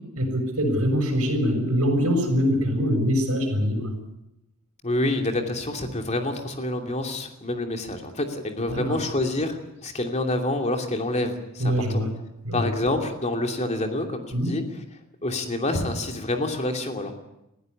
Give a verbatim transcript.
Elle peut peut-être vraiment changer, bah, l'ambiance ou même carrément le message d'un livre? Oui, oui, une adaptation, ça peut vraiment transformer l'ambiance ou même le message. En fait, elle doit vraiment D'accord. choisir ce qu'elle met en avant ou alors ce qu'elle enlève, c'est Ouais, je important. vois, je Par vois. exemple, dans Le Seigneur des Anneaux, comme tu me dis, Mmh. au cinéma, ça insiste vraiment sur l'action, alors.